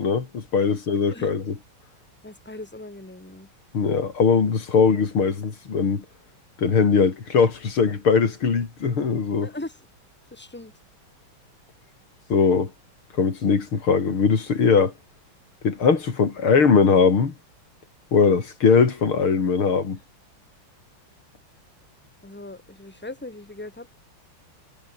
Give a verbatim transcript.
ne? Ist beides sehr, sehr scheiße. Das ist beides unangenehm. Ja, aber das Traurige ist meistens, wenn dein Handy halt geklaut wird, ist eigentlich beides geleakt. So, Das stimmt. so, kommen wir zur nächsten Frage. Würdest du eher den Anzug von Iron Man haben oder das Geld von Iron Man haben? Also, ich, ich weiß nicht, wie viel Geld hab.